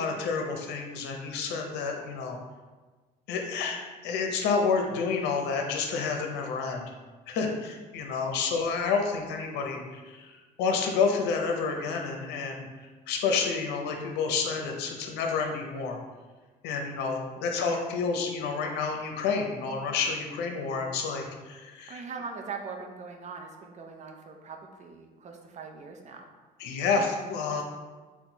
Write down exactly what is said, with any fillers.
a lot of terrible things, and he said that, you know, it, it's not worth doing all that just to have it never end. You know, so I don't think anybody wants to go through that ever again, and, and especially, you know, like we both said, it's it's a never-ending war, and you know that's how it feels, you know, right now in Ukraine, you know, Russia-Ukraine war. It's like, I mean, how long has that war been going on? It's been going on for probably close to five years now. Yeah, um,